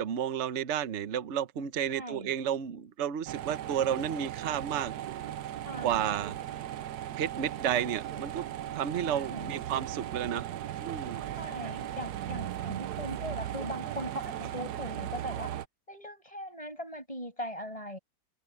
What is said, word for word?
แต่มองเราในด้านไหน แล้วเราภูมิใจใใชนตัวเอ่ ง เรา เรารู้สึกว่า ตัวเรานั้นมีค่ามากใชกว่า่ เพชรเม็ดใดเนี่ย มันก็ทำให้เราใช่ มีความสุขเลยนะ อืม ใช่ อย่าง อย่าง อย่างที่คุณพูดอะ คือบางคนเขาอาจจะดูถูก หรือจะแบบว่า "เป็นเรื่องแค่นั้น จะมาดีใจอะไร?"